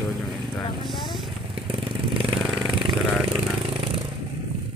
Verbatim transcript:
Doon yung entrance. Uh, sarado na.